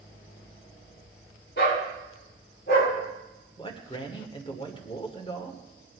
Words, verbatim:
What, Granny and the white wolf and all?